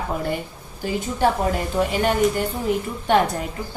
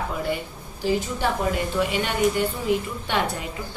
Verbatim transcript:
પડે તો એ છૂટા પડે તો એના લીધે શું એ તૂટતા જાય તૂટતા